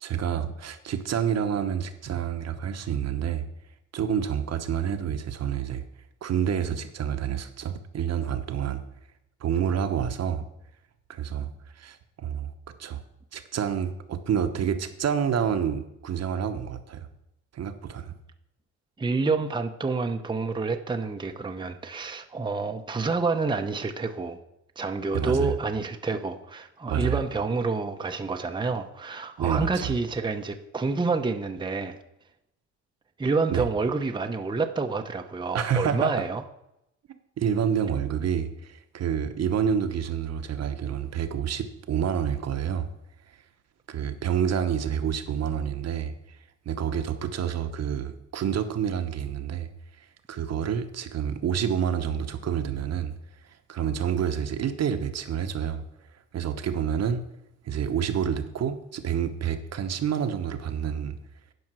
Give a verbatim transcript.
제가 직장이라고 하면 직장이라고 할 수 있는데 조금 전까지만 해도 이제 저는 이제 군대에서 직장을 다녔었죠. 일 년 반 동안 복무를 하고 와서 그래서 어 그쵸. 직장 어떤 되게 직장다운 군 생활을 하고 온 것 같아요. 생각보다는. 일 년 반 동안 복무를 했다는 게 그러면 어, 부사관은 아니실 테고 네, 장교도 맞아요. 아니실 테고 어, 일반 맞아요. 병으로 가신 거잖아요. 어, 네, 한 맞죠. 가지 제가 이제 궁금한 게 있는데 일반 병 네. 월급이 많이 올랐다고 하더라고요. 얼마예요? 일반병 월급이 그 이번 연도 기준으로 제가 알기로는 백오십오만 원일 거예요. 그 병장이 이제 백오십오만 원인데, 근데 거기에 덧붙여서 그 군적금이라는 게 있는데, 그거를 지금 오십오만 원 정도 적금을 들면은, 그러면 정부에서 이제 일 대일 매칭을 해줘요. 그래서 어떻게 보면은 이제 오십오를 넣고 백, 한 십만 원 정도를 받는